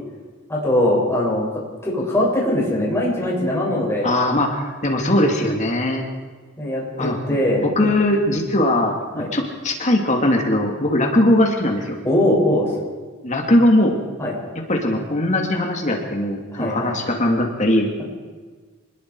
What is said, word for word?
あと、あの、結構変わっていくんですよね。毎日毎日生もので、ああ、まあ、でもそうですよね。ねやってあ、て、僕、実は、まあ、はい。ちょっと近いかわかんないですけど、僕、落語が好きなんですよ。おーおー、す落語も、はい。やっぱりその、同じ話であっても、そのはいはい。話し家さんだったり、